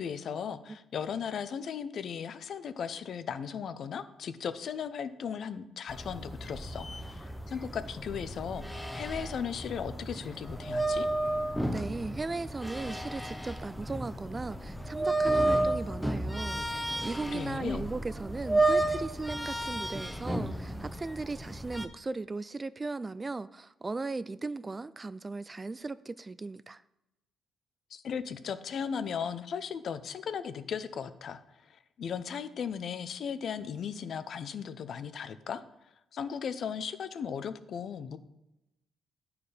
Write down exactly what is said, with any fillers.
에서 여러 나라 선생님들이 학생들과 시를 낭송하거나 직접 쓰는 활동을 한, 자주 한다고 들었어. 한국과 비교해서 해외에서는 시를 어떻게 즐기고 대하지? 네, 해외에서는 시를 직접 낭송하거나 창작하는 활동이 많아요. 미국이나 그래. 영국에서는 포에트리 슬램 같은 무대에서 학생들이 자신의 목소리로 시를 표현하며 언어의 리듬과 감정을 자연스럽게 즐깁니다. 시를 직접 체험하면 훨씬 더 친근하게 느껴질 것 같아. 이런 차이 때문에 시에 대한 이미지나 관심도도 많이 다를까? 한국에선 시가 좀 어렵고